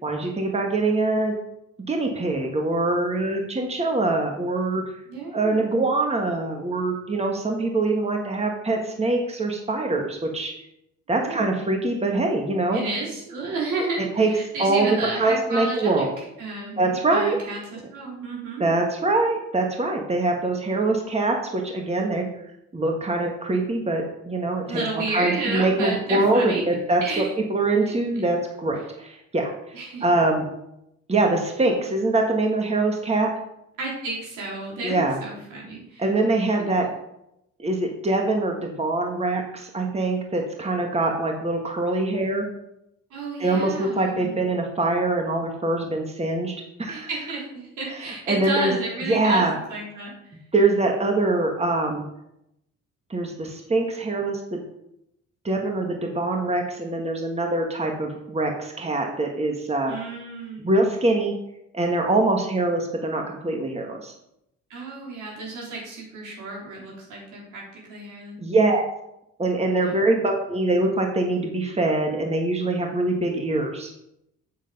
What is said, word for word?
Why don't you think about getting a guinea pig or a chinchilla or an Yeah. iguana? Or, you know, some people even like to have pet snakes or spiders, which that's kind of freaky, but hey, you know, It is. it takes They seem all to different kinds to make the world. hypoallergenic, um, That's uh, right. cats as well. Mhm. That's right. That's right. They have those hairless cats, which again, they look kind of creepy, but you know, it A takes little all weird, kinds you to know, make a but they're world, and funny. if that's what people are into, that's great. Yeah. Um, yeah, the Sphinx, isn't that the name of the hairless cat? I think so. They're Yeah. so funny. And then they have that, Yeah. is it Devon or Devon Rex, I think, that's kinda got, like, little curly hair. Oh, They almost look like they've yeah. been in a fire and all their fur's been singed. And It then there's does, it really does yeah, look like that. there's that other, um there's the Sphinx hairless, the Devon or the Devon Rex, and then there's another type of Rex cat that is, uh, Mm. real skinny, and they're almost hairless, but they're not completely hairless. Oh, yeah, there's just, like, super short where it looks like they're practically hairless. Yes, and and they're Yeah. very bony, they look like they need to be fed, and they usually have really big ears.